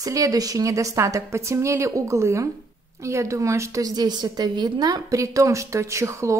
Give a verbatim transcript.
Следующий недостаток – потемнели углы. Я думаю, что здесь это видно, при том, что чехлом